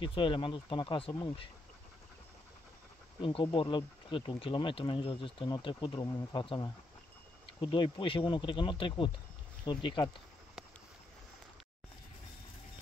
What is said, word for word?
Chițoile m-am dus până acasă, mânc și când cobor la cât, un kilometru mai în jos, este, n-a trecut drumul în fața mea. Cu doi pui și unul cred că n-a trecut, s-a ridicat.